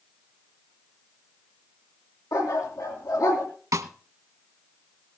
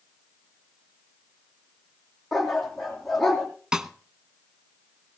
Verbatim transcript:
(no speech)